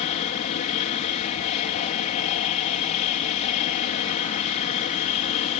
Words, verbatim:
(no speech)